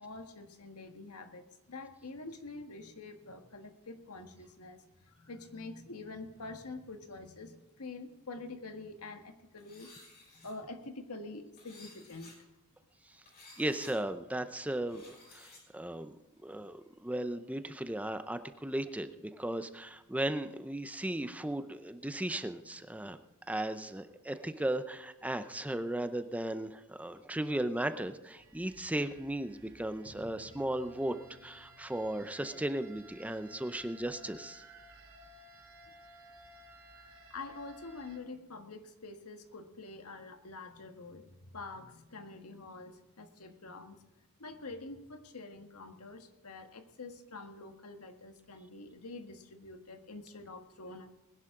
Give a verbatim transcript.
small shifts in daily habits that eventually reshape uh, collective consciousness, which makes even personal food choices feel politically and ethically, uh, ethically significant. Yes, uh, that's uh, uh, uh, well beautifully ar- articulated because when we see food decisions uh, as ethical acts uh, rather than uh, trivial matters, each saved meals becomes a small vote for sustainability and social justice. I also wonder if public spaces could play a la- larger role. Parks, community halls, festive grounds, by creating food sharing counters where excess from local vendors can be redistributed instead of thrown away.